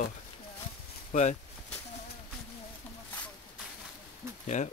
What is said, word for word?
Where? Yeah.